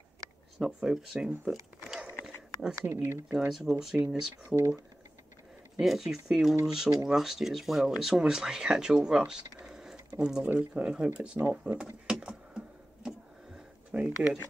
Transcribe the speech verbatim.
It's not focusing, but I think you guys have all seen this before. It actually feels all rusty as well. It's almost like actual rust on the logo. I hope it's not, but very good.